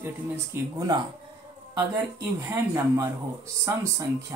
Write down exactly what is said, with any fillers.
It means की गुना। अगर even number हो, सम संख्या